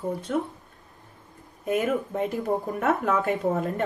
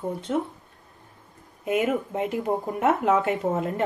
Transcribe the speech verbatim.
పోవచ్చు, ఎయిర్ బయటికి పోకుండా లాక్ అయిపోవాలండి.